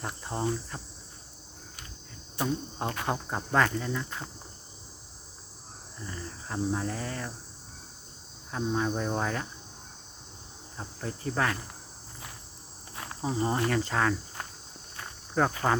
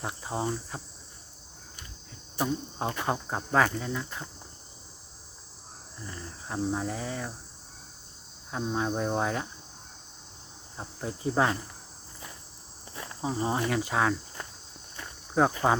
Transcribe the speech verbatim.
ปักทองนะครับต้องเอาเขากลับบ้านแล้วนะครับทำมาแล้วทำมาไวๆแล้วกลับไปที่บ้านห้องหอเฮียนชาญเพื่อความ